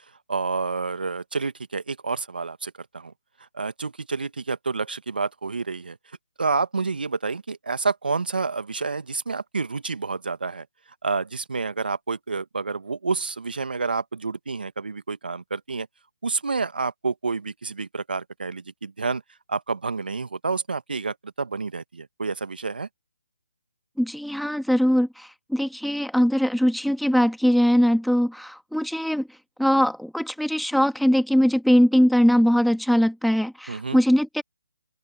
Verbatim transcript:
और चलिए ठीक है, एक और सवाल आपसे करता हूँ। अ, चूँकि चलिए ठीक है, अब तो लक्ष्य की बात हो ही रही है। तो आप मुझे ये बताइए कि ऐसा कौन-सा विषय है जिसमें आपकी रुचि बहुत ज़्यादा है? अ, जिसमें अगर आपको एक अगर वो उस विषय में अगर आप जुड़ती हैं, कभी भी कोई काम करती हैं, उसमें आपको कोई भी किसी भी प्रकार का कह लीजिए कि ध्यान आपका भंग नहीं होता, उसमें आपकी एकाग्रता बनी रहती है। कोई ऐसा विषय है? जी हाँ, ज़रूर। देखिए, अगर रुचियों की बात की जाए ना तो मुझे अ, कुछ मेरे शौक हैं। देखिए, मुझे पेंटिंग करना बहुत अच्छा लगता है। हुँ, हुँ। मुझे नृत्य